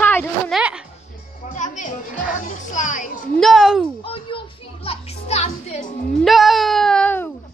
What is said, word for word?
Slide, isn't it? Damn it, go on the slide. No! On your feet, like standing. No!